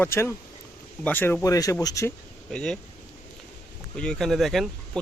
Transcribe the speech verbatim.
পাচ্ছেন বাসের উপরে এসে বসছি। এই যে ওই যে এখানে দেখেন